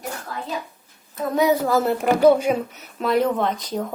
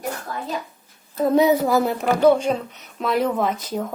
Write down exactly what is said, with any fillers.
Я... Ми з вами продовжимо малювати його.